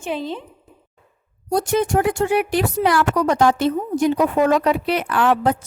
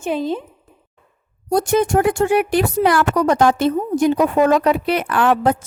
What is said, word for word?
चाहिए। कुछ छोटे छोटे टिप्स मैं आपको बताती हूँ जिनको फॉलो करके आप बच्चे